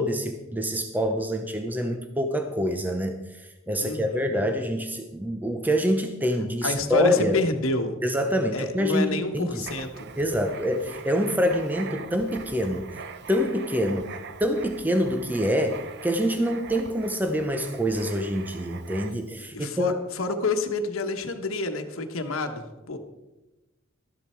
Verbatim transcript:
desse desses povos antigos é muito pouca coisa, né. Essa que é a Uhum. verdade, a gente se o que a gente tem de A história se história perdeu. exatamente, o É, que a não é gente nem um tem por de cento. exato, é é um fragmento tão pequeno, tão pequeno, tão pequeno do que é, que a gente não tem como saber mais coisas hoje em dia, entende. Então For fora o conhecimento de Alexandria, né, que foi queimado. Pô,